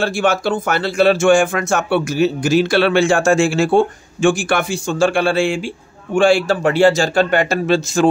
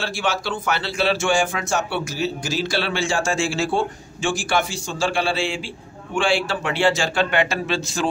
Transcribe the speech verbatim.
Colour की बात करूं, फाइनल कलर जो है फ्रेंड्स आपको ग्रीन कलर मिल जाता है देखने को, जो कि काफी सुंदर कलर है। ये भी पूरा एकदम बढ़िया जरकन पैटर्न विद